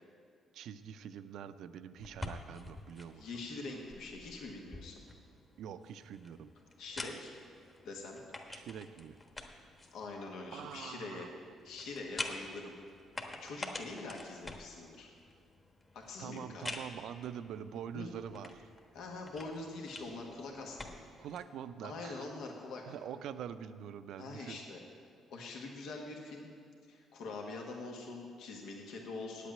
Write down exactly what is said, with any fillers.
Çizgi filmlerde benim hiç alakam yok, biliyor musun? Yeşil renkli bir şey. Hiç mi bilmiyorsun? Yok, hiç bilmiyorum. Şirek desem. Şirek mi? Aynen öyle. Şire'ye. Şire'ye bayılırım. Çocukken illaki izlemişsindir. Haksız tamam tamam anladım, böyle boynuzları var. Ha boynuz değil işte, onlar kulak aslında. Kulak mı onlar? Aynen onlar kulak. O kadar bilmiyorum yani. Ha işte. Aşırı güzel bir film. Kurabiye adam olsun, çizmeli kedi olsun.